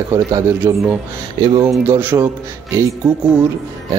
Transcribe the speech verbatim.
করে তাদের জন্য। এবং দর্শক, এই কুকুর